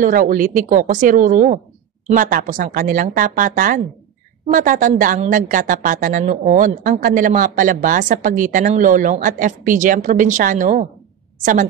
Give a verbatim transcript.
raw ulit ni Coco si Ruru matapos ang kanilang tapatan. Matatanda ang nagkatapatan na noon ang kanilang mga palabas sa pagitan ng Lolong at F P J ang probinsyano. Samantala